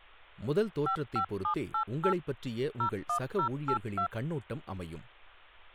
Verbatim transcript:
முதல் தோற்றத்தைப் பொறுத்தே உங்களைப் பற்றிய உங்கள் சக ஊழியர்களின் கண்ணோட்டம் அமையும்.